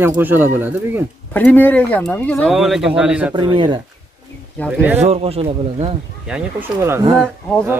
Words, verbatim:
ham qo'shiqlar bo'ladi bugun. Premyera ekanda bugun. Assalomu alaykum Dalina. Premyera. Zo'r qo'shiqlar bo'ladi. Yangi qo'shiq bo'ladi. Hozir